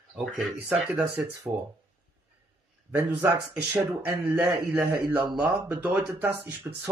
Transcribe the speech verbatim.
Okay, ich sage dir das jetzt vor. Wenn du sagst, Ashhadu an la ilaha illallah, bedeutet das, ich bezeuge